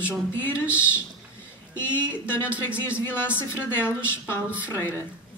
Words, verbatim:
João Pires e da União de Freguesias de Vila Acefradelos, Paulo Ferreira.